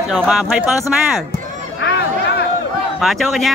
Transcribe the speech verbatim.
cho ba phây pơ mà bà cho cả nhà